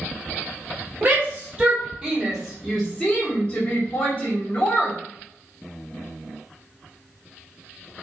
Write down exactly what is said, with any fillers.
Mister Penis, you seem to be pointing north.